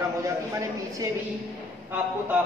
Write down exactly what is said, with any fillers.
हो जाती है, माने पीछे भी आपको